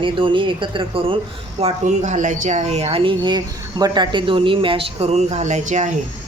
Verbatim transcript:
हे दोन्ही एकत्र करून वाटून घालायचे आहे आणि हे बटाटे दोन्ही मॅश करून घालायचे आहे।